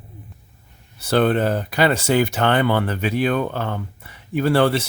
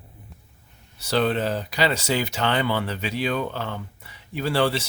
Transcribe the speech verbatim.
So to kind of save time on the video, um, even though this